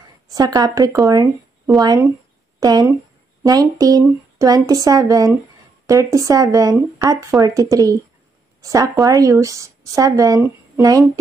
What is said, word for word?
Sa Capricorn, one, ten, nineteen, twenty-seven, thirty-seven, at forty-three. Sa Aquarius, seven, nineteen,